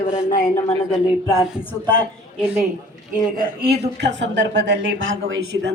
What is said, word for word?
ದೇವರನ್ನ ಎನ್ನ ಮನದಲ್ಲಿ ಪ್ರಾರ್ಥಿಸುತ್ತಾ ಇಲ್ಲಿ ಈ ದುಃಖ ಸಂದರ್ಭದಲ್ಲಿ ಭಾಗವಹಿಸಿದ